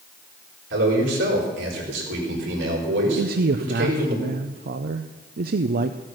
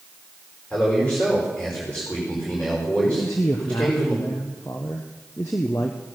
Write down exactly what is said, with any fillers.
"Hello yourself," answered a squeaking female voice. "Is he your friend, came from... father? Is he like